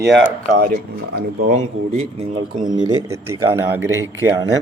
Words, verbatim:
ഈ കാര്യം അനുഭവം കൂടി നിങ്ങൾക്ക് മുന്നിൽ എത്തിക്കാൻ ആഗ്രഹിക്കുകയാണ്.